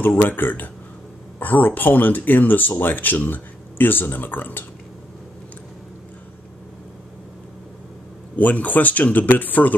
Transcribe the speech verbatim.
the record, her opponent in this election is an immigrant. When questioned a bit further